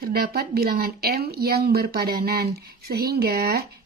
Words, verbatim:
terdapat bilangan M yang berpadanan, sehingga